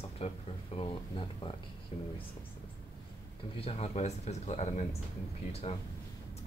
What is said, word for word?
Software Peripheral Network Human Resources. Computer hardware is the physical element of a computer